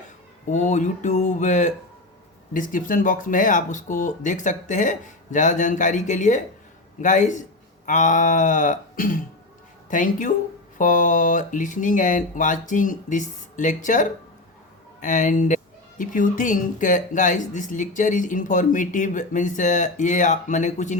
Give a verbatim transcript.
वो YouTube description box में है, आप उसको देख सकते हैं ज़्यादा जानकारी के लिए। Guys thank you for listening and watching this lecture, and if you think uh, guys this lecture is informative means uh, ये मैंने कुछ